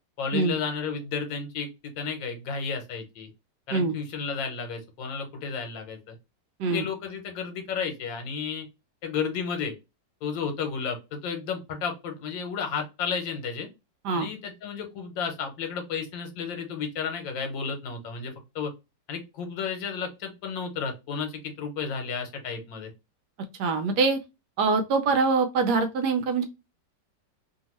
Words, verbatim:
कॉलेजला हं. जाणाऱ्या विद्यार्थ्यांची एक तिथं नाही का एक घाई असायची. कारण हं. ट्युशनला जायला लागायचं, कोणाला कुठे जायला लागायचं. ते हं. लोकं तिथे गर्दी करायचे आणि त्या गर्दीमध्ये तो जो होता गुलाब, तर तो एकदम फटाफट म्हणजे एवढे हात चालायचे ना त्याचे हां. आणि त्याचं म्हणजे खूपदा असं आपल्याकडे पैसे नसले तरी तो बिचारा नाही का काही बोलत नव्हता. म्हणजे फक्त आणि खूपदा त्याच्या लक्षात पण नव्हतं राहत कोणाचे किती रुपये झाले अशा टाइपमध्ये. अच्छा. मग ते अ, तो परा पदार्थ नेमका म्हणजे